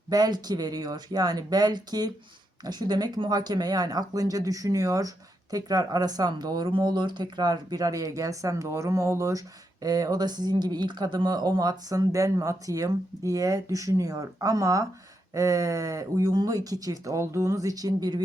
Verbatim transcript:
belki veriyor. Yani belki şu demek muhakeme, yani aklınca düşünüyor. Tekrar arasam doğru mu olur? Tekrar bir araya gelsem doğru mu olur? E, o da sizin gibi ilk adımı o mu atsın, ben mi atayım diye düşünüyor. Ama e, uyumlu iki çift olduğunuz için bir